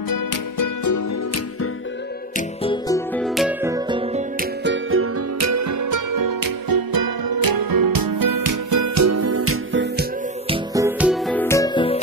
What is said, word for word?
(no speech)